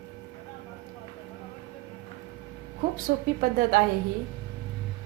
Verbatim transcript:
खूप सोपी पद्धत आहे ही.